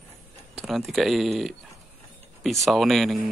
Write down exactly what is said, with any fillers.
Terus nanti kayak pisau nih ning